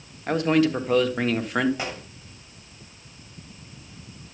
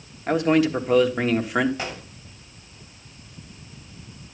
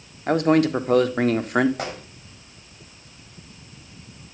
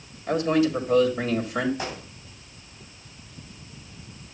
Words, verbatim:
I was going to propose bringing a friend.